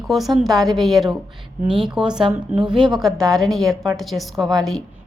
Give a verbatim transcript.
కోసం దారి వేయరు, నీ కోసం నువ్వే ఒక దారిని ఏర్పాటు చేసుకోవాలి.